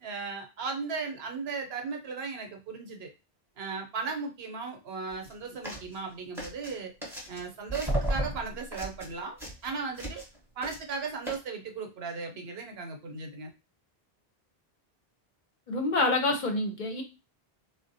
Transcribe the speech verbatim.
அ அந்த அந்த தருணத்தில தான் எனக்கு புரிஞ்சுது. அ பணம் முக்கியமா? அ சந்தோஷம் முக்கியமா? அப்படிங்கும்போது, அ சந்தோஷத்துக்காக பணத்த செலவு பண்ணலாம். ஆனா வந்துட்டு, பணத்துக்காக சந்தோஷத்த விட்டுக் குடுக்கக் கூடாது அப்படிங்கிறது எனக்கு அங்க புரிஞ்சதுங்க. ரொம்ப அழகா சொன்னீங்க. இப்